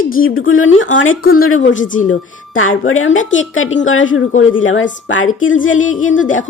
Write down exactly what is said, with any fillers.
গিফটগুলো নিয়ে অনেকক্ষণ ধরে বসেছিল। তারপরে আমরা কেক কাটিং করা শুরু করে দিলাম। আর স্পার্কেল জ্বালিয়ে কিন্তু দেখো